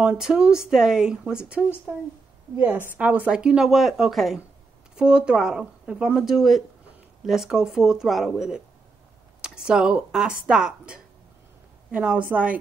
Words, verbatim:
On Tuesday, was it Tuesday? Yes, I was like, you know what? Okay, full throttle. If I'm going to do it, let's go full throttle with it. So I stopped and I was like,